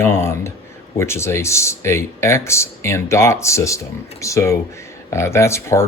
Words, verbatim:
Beyond, which is a, a X and dot system. So uh, that's part